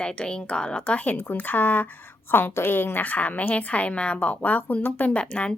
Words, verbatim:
ใจตัวเองก่อนแล้วก็เห็นคุณค่าของตัวเองนะคะไม่ให้ใครมาบอกว่าคุณต้องเป็นแบบนั้น